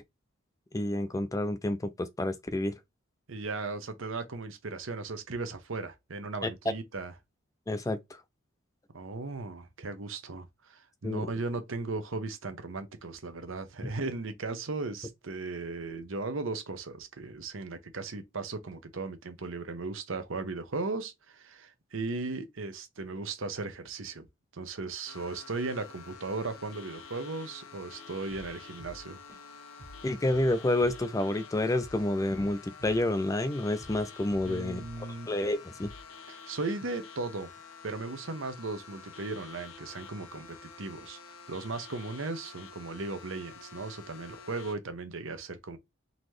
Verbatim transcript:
y encontrar un tiempo, pues, para escribir. Y ya, o sea, te da como inspiración, o sea, escribes afuera, en una Exacto. banquita. Exacto. Oh, qué a gusto. No, Sí. yo no tengo hobbies tan románticos, la verdad. En mi caso, este, yo hago dos cosas que sí, en la que casi paso como que todo mi tiempo libre. Me gusta jugar videojuegos y este, me gusta hacer ejercicio. Entonces, o estoy en la computadora jugando videojuegos o estoy en el gimnasio. ¿Y qué videojuego es tu favorito? ¿Eres como de multiplayer online o es más como de Mm, roleplay, así? Soy de todo, pero me gustan más los multiplayer online, que sean como competitivos. Los más comunes son como League of Legends, ¿no? Eso también lo juego y también llegué a ser como